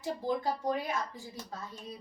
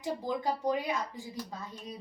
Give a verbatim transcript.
একটা বোরকা পরে আপনি যদি বাহিরে